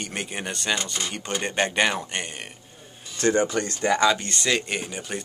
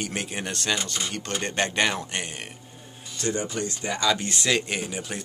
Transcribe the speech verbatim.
making a sound, so he put it back down and to the place that I be sitting, the place